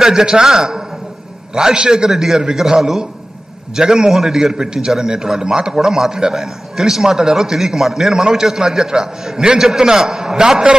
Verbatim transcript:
అధ్యక్ష, రాజశేఖర రెడ్డి గారి విగ్రహాలు జగన్మోహన్ రెడ్డి గారు పెట్టించారనేటువంటి మాట కూడా మాట్లాడారు. ఆయన తెలిసి మాట్లాడారో తెలియక మాట నేను మనవి చేస్తున్నా అధ్యక్ష. నేను చెప్తున్నా డాక్టర్